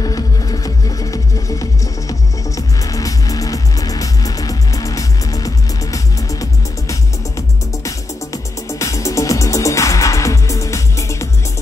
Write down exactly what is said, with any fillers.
(no speech)